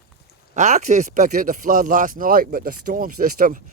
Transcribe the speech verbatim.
I actually expected it to flood last night, but the storm system